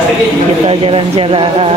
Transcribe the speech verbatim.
Kita jalan-jalan.